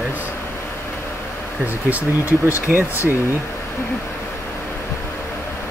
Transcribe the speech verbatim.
Because in case the YouTubers can't see,